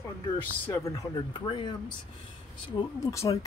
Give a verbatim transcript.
under seven hundred grams. So it looks like